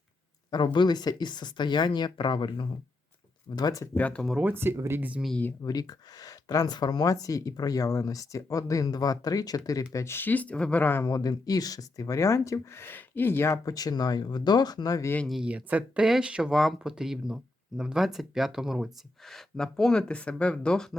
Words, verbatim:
робилися із состояння правильного. В двадцять п'ятому році, в рік змії, в рік трансформації і проявленості. один, два, три, чотири, п'ять, шість. Вибираємо один із шести варіантів. І я починаю. Вдохновення. Це те, що вам потрібно в двадцять п'ятому році. Наповнити себе вдохновенням.